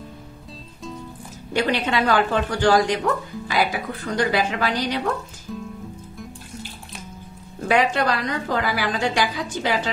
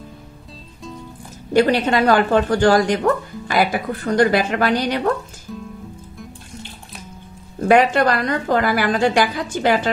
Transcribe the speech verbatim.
দেখুন এখানে আমি অল্প অল্প জল দেব আর একটা খুব সুন্দর ব্যাটার বানিয়ে নেব। ব্যাটারটা বানানোর পর আমি আপনাদের দেখাচ্ছি ব্যাটার